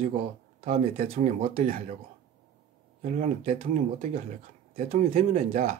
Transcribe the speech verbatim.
그리고 다음에 대통령 못되게 하려고. 열반은 대통령 못되게 하려고. 대통령이 되면 이제